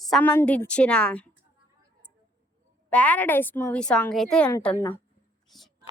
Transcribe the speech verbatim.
సంబంధించిన Paradise movie song అయితే వింటున్నాం.